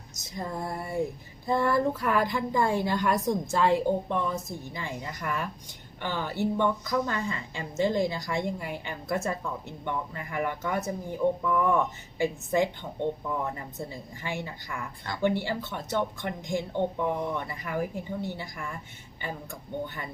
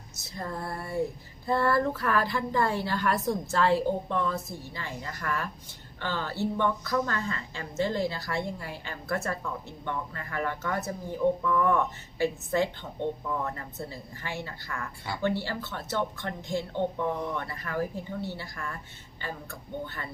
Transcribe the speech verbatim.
ใช่ถ้าลูกค้าท่านใดนะคะสนใจโอปอสีไหนนะคะเอ่ออินบ็อกซ์เข้ามาหาแอมได้เลยนะคะยังไงแอมก็จะตอบอินบ็อกซ์นะคะแล้วก็จะมีโอปอเป็นเซตของโอปอนำเสนอให้นะคะวันนี้แอมขอจบคอนเทนต์โอปอนะคะไว้เพียงเท่านี้นะคะแอมกับโมฮัน